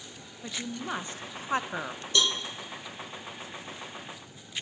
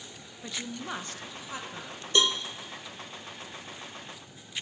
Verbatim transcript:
But you must partner.